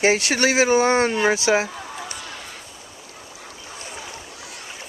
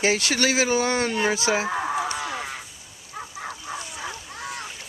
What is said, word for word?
Okay, you should leave it alone, Marissa.